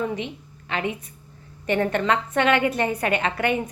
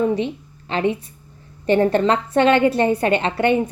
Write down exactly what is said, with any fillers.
रुंदी अडीच. त्यानंतर मागचा गळा घेतला आहे साडे अकरा इंच